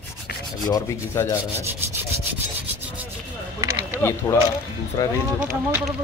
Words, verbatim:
अभी और भी घिसा जा रहा है। ये थोड़ा दूसरा रेंज होता है।